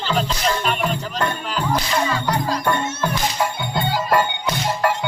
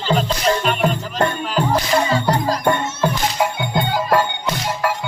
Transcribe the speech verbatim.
Dapat dapat